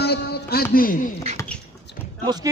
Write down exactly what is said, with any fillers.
admin.